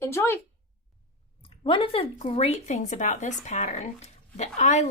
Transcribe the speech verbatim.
Enjoy! One of the great things about this pattern that I